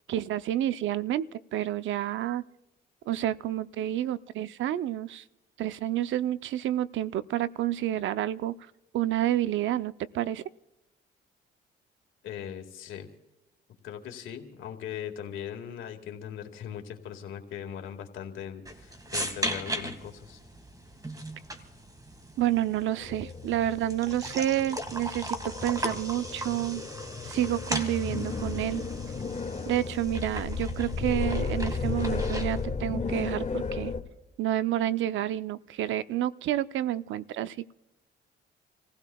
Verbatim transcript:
Quizás inicialmente, pero ya, o sea, como te digo, tres años. Tres años es muchísimo tiempo para considerar algo una debilidad, ¿no te parece? Eh, sí, creo que sí, aunque también hay que entender que hay muchas personas que demoran bastante en, en entender algunas cosas. Bueno, no lo sé. La verdad no lo sé. Necesito pensar mucho. Sigo conviviendo con él. De hecho, mira, yo creo que en este momento ya te tengo que dejar porque no demora en llegar y no quiere, no quiero que me encuentre así